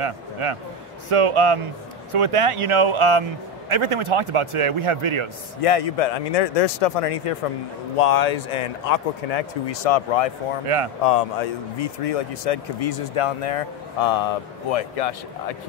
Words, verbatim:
Yeah, yeah. So, um, so with that, you know, um, everything we talked about today, we have videos. Yeah, you bet. I mean, there, there's stuff underneath here from Wise and Aqua Connect, who we saw at Bryform. Yeah. Um, V three, like you said, Kaviza's down there. Uh, boy, gosh, I can't.